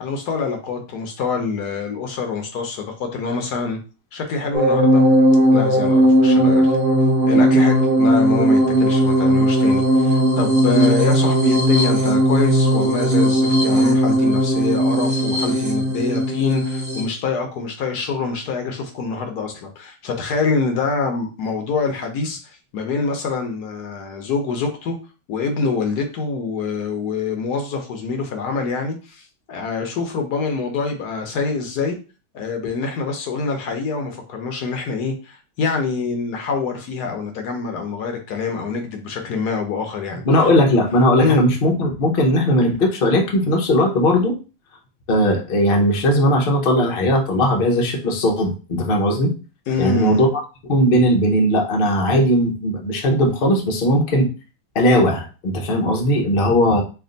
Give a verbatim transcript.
على مستوى العلاقات ومستوى ال الأُسَر ومستوى الصداقات، اللي هو مثلًا شكلي حلو النهارده، لأ زي ما أعرف وشّي غيّرني، الأكل حلو، لأ يا ماما ما يتاكلش ما تعملوش تاني، طب يا صاحبي إيه الدنيا أنت كويس؟ والله زي الزفت يا عم حالتي النفسية قرف وحالتي المادية طين ومش طايقك ومش طايق الشغل ومش طايق آجي أشوفكم النهارده أصلًا، فتخيّل إن ده موضوع الحديث ما بين مثلًا زوج وزوجته وابنه ووالدته و وموظف وزميله في العمل يعني، آآ شوف ربما الموضوع يبقى سيء إزاي، آآ بإن إحنا بس قُلنا الحقيقة وما فكّرناش إن إحنا إيه، يعني نحوّر فيها أو نتجمّل أو نغيّر الكلام أو نكدب بشكلٍ ما أو بآخر يعني. ما أنا هاقول لك لأ، ما أنا هاقول لك إحنا إمم. مش ممكن ممكن إن إحنا ما نكدبش، ولكن في نفس الوقت برضه آآ يعني مش لازم أنا عشان أطلّع الحقيقة أطلّعها بهذا الشكل الصادم، أنت فاهم قصدي؟ يعني الموضوع إمم. برضه يكون بين البنين، لأ أنا عادي م مش هاكدب خالص، بس ممكن ألاوع، أنت فاهم قصدي؟ اللي هو